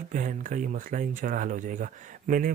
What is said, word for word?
बहन का ये मसला इंशाल्लाह हल हो जाएगा। मैंने